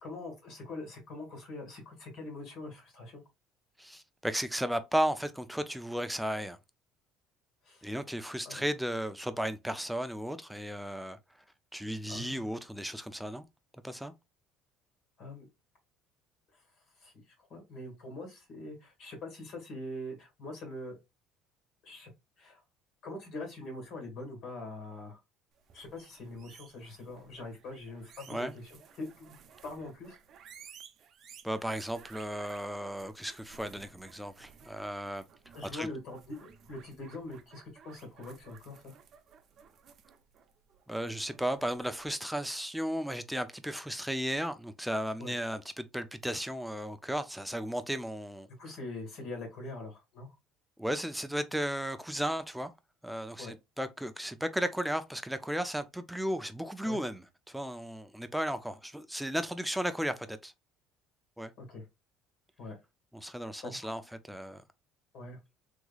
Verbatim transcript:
Comment c'est quoi c'est comment construire c'est quoi c'est quelle émotion la frustration? Bah, que c'est que ça va pas en fait comme toi tu voudrais que ça aille. Et donc tu es Ouais. frustré de soit par une personne ou autre et heu, tu lui dis Ah, ou autre des choses comme ça, non? Tu as pas ça? ah, mmh, si je crois, mais pour moi c'est je sais pas si ça c'est moi ça me je sais comment tu dirais si une émotion elle est bonne ou pas à je sais pas si c'est une émotion ça, je sais pas, j'arrive pas, j'ose pas poser la Ouais. question. Tu parle-moi en plus. Bah, par exemple, heu, qu'est-ce que je pourrais donner comme exemple? Heu, un Je vois truc, le temps le type d'exemple, mais qu'est-ce que tu penses que ça provoque sur le corps ça? heu, je sais pas, par exemple la frustration, moi j'étais un petit peu frustré hier, donc ça m'a amené Ouais. un petit peu de palpitations, heu, au cœur, ça ça a augmenté mon. Du coup c'est c'est lié à la colère alors, non? Ouais, ça ça doit être, heu, cousin, tu vois? Heu, donc Ouais, c'est pas que c'est pas que la colère, parce que la colère, c'est un peu plus haut, c'est beaucoup plus haut ouais, même. Tu vois? On on n'est pas là encore. Je c'est l'introduction à la colère peut-être. Ouais, OK, ouais. on serait dans le Ah du sens coup là, en fait, heu, ouais.